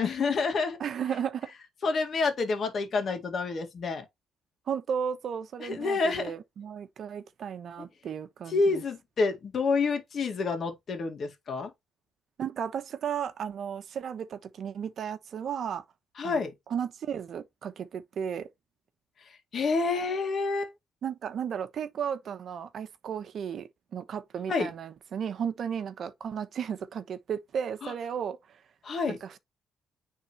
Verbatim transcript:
それ目当てでまた行かないとダメですね。本当、そう、それ目当てね。でもう一回行きたいなっていうチ感じーズっです。てどういうチーズが乗ってるんですか？なんか私があの調べた時に見たやつは、あのはい。粉チーズかけてて、へえ。なんかなんだろう、テイクアウトのアイスコーヒーのカップみたいはい。なやつに、本当になんか粉チーズかけてて、そあ、れをはい。なんかふ